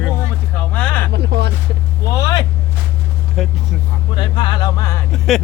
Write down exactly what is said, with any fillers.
โอ้มันจะเข่ามามันฮอนโว้ยผู้ใดพาเรามา